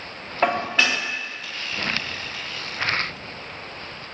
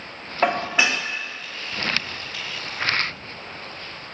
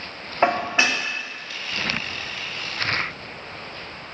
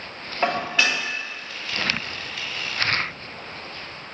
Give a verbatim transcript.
(no speech)